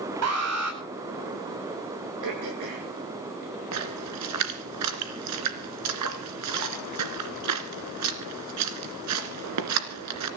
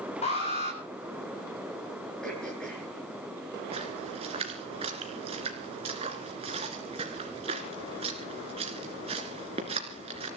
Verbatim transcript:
(no speech)